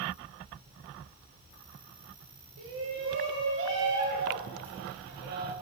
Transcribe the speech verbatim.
(no speech)